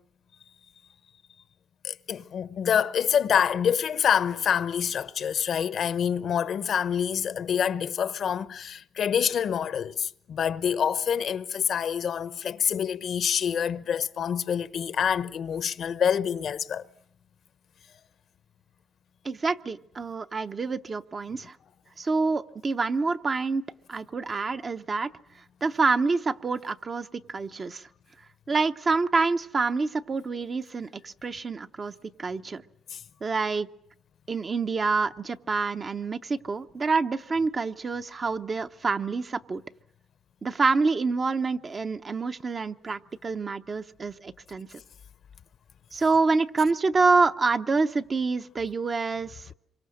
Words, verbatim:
it, the it's a di- different fam- family structures, right? I mean, modern families, they are differ from traditional models, but they often emphasize on flexibility, shared responsibility, and emotional well-being as well. Exactly. Uh, I agree with your points. So, the one more point I could add is that the family support across the cultures. Like sometimes family support varies in expression across the culture. Like in India, Japan, and Mexico, there are different cultures how the family support. The family involvement in emotional and practical matters is extensive. So when it comes to the other cities, the U S